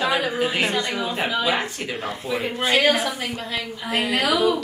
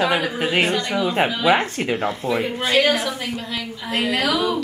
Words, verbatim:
Some of the things like, what I see they're not for. We can write something behind. I know.